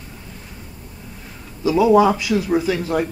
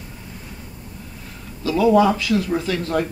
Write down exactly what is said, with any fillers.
The low options were things like